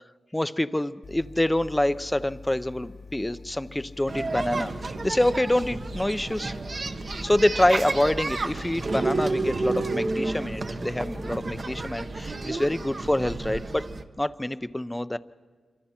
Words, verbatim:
Most people, if they don't like certain, for example, pe- some kids don't eat banana, they say okay, don't eat, no issues. So they try avoiding it. If you eat banana, we get a lot of magnesium in it. They have a lot of magnesium and it's very good for health, right? But not many people know that.